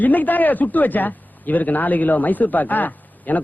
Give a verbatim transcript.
இன்னைக்கு தாங்க சுட்டு வச்சேன். இவருக்கு நாலு கிலோ மைசூர் பாக்கு,